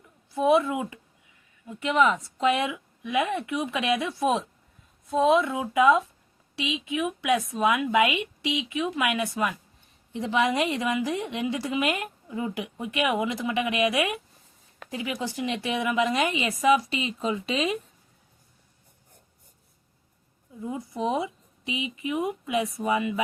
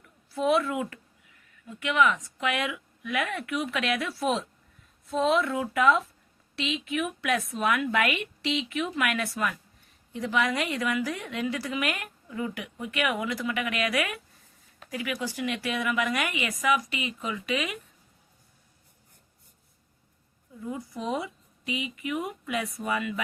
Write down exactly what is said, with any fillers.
Four root ஓகேவா, ஸ்கொயரில் cube கிடையாது, four four root of D cube plus one by D cube minus one. இது பாருங்கள், இது வந்து ரெண்டுத்துக்குமே ரூட்டு ஓகே, ஒன்றுத்துக்கு மட்டும் கிடையாது. திருப்பி கொஸ்டின் எடுத்து எழுதுறோம் பாருங்கள். Yes of D equal to root four D cube plus one by